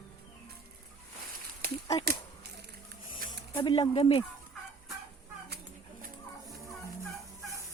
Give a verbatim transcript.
Aduh, kabilang dami.